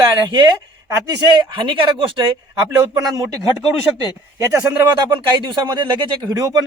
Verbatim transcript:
गोष्ट आहे, हे अतिशय हानिकारक गोष्ट आहे, आपल्या उत्पन्नात मोठी घट करू शकते. याच्या संदर्भात आपण काही दिवसामध्ये लगेच एक व्हिडिओ पण